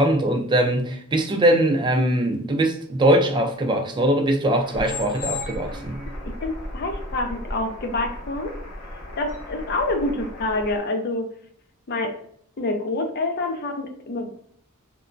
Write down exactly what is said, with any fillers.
Und ähm, bist du denn, ähm, du bist deutsch aufgewachsen, oder? Oder bist du auch zweisprachig aufgewachsen? Ich bin zweisprachig aufgewachsen. Das ist auch eine gute Frage. Also, meine Großeltern haben immer